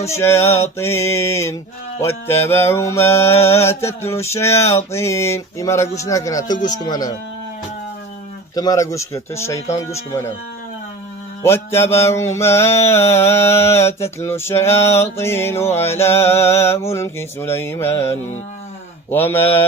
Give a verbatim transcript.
الشياطين واتبعوا ما تتلو الشياطين. إمارة قوش ناكنا تقوش كمانا تمارة قوش كت الشيطان قوش كمانا. واتبعوا ما تتلو الشياطين على ملك سليمان وما